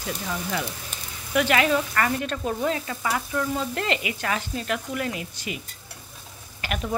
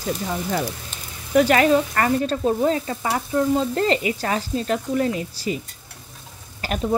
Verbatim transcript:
ঝাল ঝাল। তো যাই হোক, আমি যেটা করব, একটা পাত্রর মধ্যে এই চাশনিটা তুলে নিচ্ছি। এত বড়